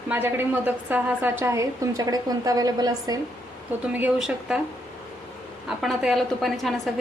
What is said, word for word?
माझ्याकडे मोदकचा हा साचा आहे, तुमच्याकडे कोणता अवेलेबल असेल तो तुम्ही घेऊ शकता। आपण आता याला तुपाने छान असं